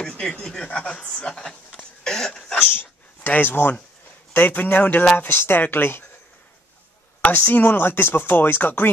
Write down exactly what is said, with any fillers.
you outside. Shh. There's one. They've been known to laugh hysterically. I've seen one like this before. He's got green